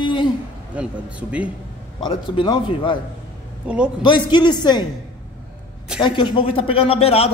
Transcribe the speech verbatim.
Não pode subir? Para de subir não, filho, vai. Tô louco. dois quilos e cem. É que os bagulho tá pegando na beirada.